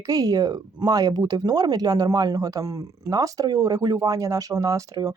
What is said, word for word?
який має бути в нормі для нормального там настрою, регулювання нашого настрою.